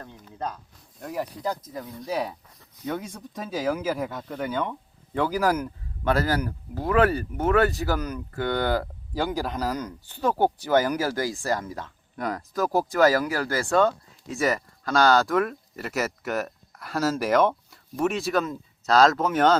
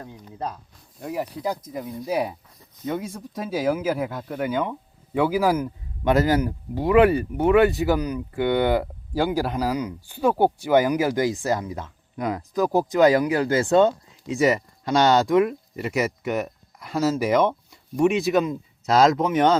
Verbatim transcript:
지점입니다. 여기가 시작 지점인데 여기서부터 이제 연결해 갔거든요. 여기는 말하자면 물을 물을 지금 그 연결하는 수도꼭지와 연결되어 있어야 합니다. 어, 수도꼭지와 연결돼서 이제 하나 둘 이렇게 그 하는데요. 물이 지금 잘 보면